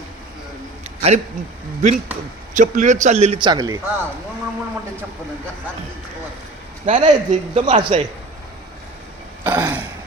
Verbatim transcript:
आणि बिन चपलीने चाललेली चांगली. नाही नाही एकदम असं आहे.